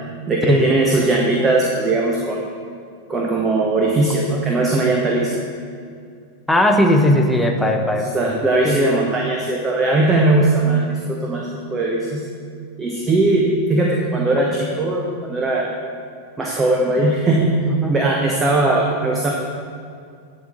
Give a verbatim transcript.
de que tiene sus llantitas, digamos, con, con como orificios, ¿no? Que no es una llanta lisa. Ah, sí, sí, sí, sí, sí, epa, epa, epa. O sea, la bici de montaña, cierto. A mí también me gusta más, disfruto más este tipo de bicis. Y sí, fíjate que cuando era chico, cuando era más joven, güey, uh-huh. estaba, me gustaba